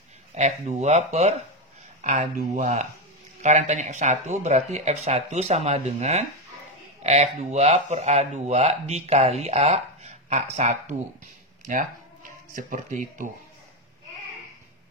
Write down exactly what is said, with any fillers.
F dua per A dua. Karena tanya F satu, berarti F satu sama dengan F dua per A dua dikali A, A satu. Ya, seperti itu.